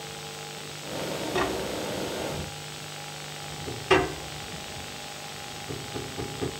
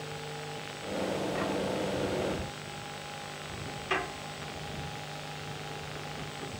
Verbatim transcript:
(no speech)